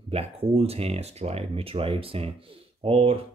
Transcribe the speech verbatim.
black holes हैं, asteroid, मीटराइड्स हैं, और